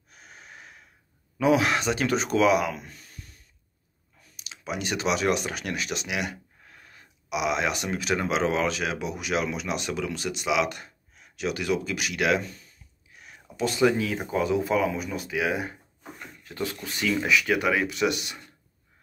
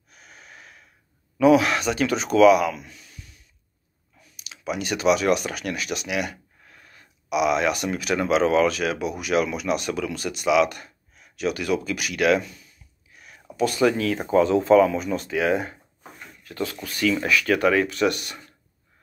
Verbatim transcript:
No, zatím trošku váhám. Paní se tvářila strašně nešťastně a já jsem jí předem varoval, že bohužel možná se bude muset stát, že o ty zoubky přijde. A poslední taková zoufalá možnost je, že to zkusím ještě tady přes